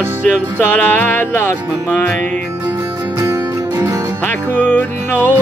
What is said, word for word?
Thought I'd lost my mind. I couldn't know